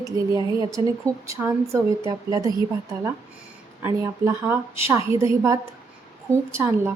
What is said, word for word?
घेतलेली आहे. याच्याने खूप छान चव येते आपल्या दही भाताला आणि आपला हा शाही दही भात खूप छान लागतो.